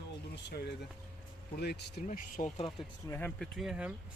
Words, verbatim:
olduğunu söyledi. Burada yetiştirme, şu sol tarafta yetiştirme hem petunya hem